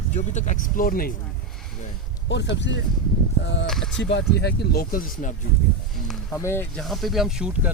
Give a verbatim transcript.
जो अभी तक एक्सप्लोर नहीं हुई। और सबसे अच्छी बात यह है कि लोकल्स इसमें आप जुड़ गए। हमें जहाँ पे भी हम शूट कर